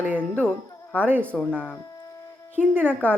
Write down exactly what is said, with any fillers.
ಎಂದು ಹಾರೈಸೋಣ. ಹಿಂದಿನ ಕಾಲ